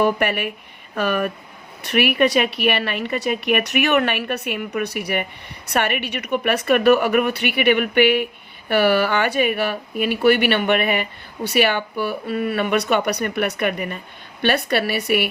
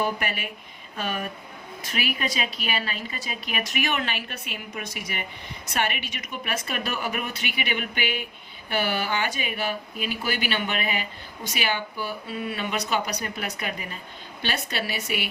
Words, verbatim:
तो पहले थ्री का चेक किया, नाइन का चेक किया, थ्री और नाइन का सेम प्रोसीजर है, सारे डिजिट को प्लस कर दो। अगर वो थ्री के टेबल पे आ जाएगा यानी कोई भी नंबर है उसे आप उन नंबर्स को आपस में प्लस कर देना है। प्लस करने से